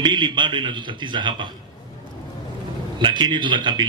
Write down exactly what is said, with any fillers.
Bili bado inatutatiza hapa, lakini tutakabili